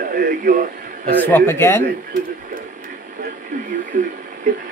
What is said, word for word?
A swap again.